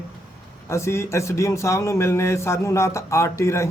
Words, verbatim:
ਅਸੀਂ S D M ਸਾਹਿਬ ਨੂੰ ਮਿਲਨੇ, ਸਾਨੂੰ ਨਾ ਤਾਂ ਆਰ ਟੀ ਰਾਹੀਂ